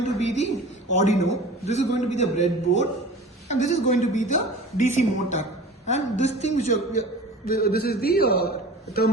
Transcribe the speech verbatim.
to be the Arduino, this is going to be the breadboard, and this is going to be the D C motor. And this thing which you are, this is the uh, thermal